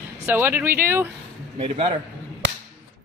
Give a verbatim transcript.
So what did we do? Made it better.